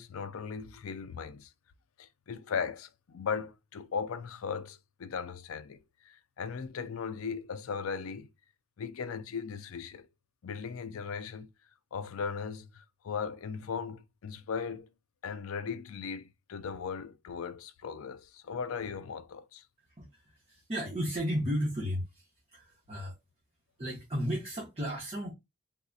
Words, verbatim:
not only fill minds with facts, but to open hearts with understanding. And with technology as our ally, we can achieve this vision, building a generation of learners who are informed, inspired, and ready to lead to the world towards progress. So, what are your more thoughts? Yeah, you said it beautifully. Like a mix of classroom